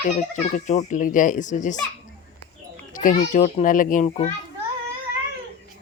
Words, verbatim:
छोटे बच्चों को चोट लग जाए, इस वजह से कहीं चोट ना लगे उनको।